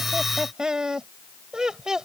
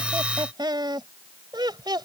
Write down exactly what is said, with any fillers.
(no speech)